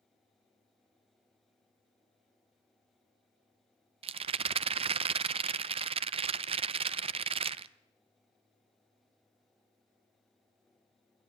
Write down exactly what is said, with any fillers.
(no speech)